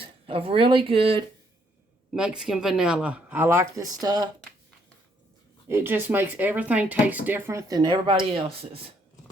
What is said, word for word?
of really good Mexican vanilla. I like this stuff. It just makes everything taste different than everybody else's.